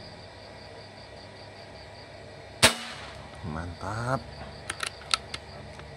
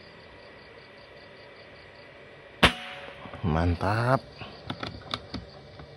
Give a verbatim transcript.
Mantap.